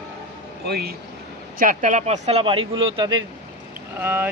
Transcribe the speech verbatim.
ওই চারতলা পাঁচতলা বাড়িগুলো তাদের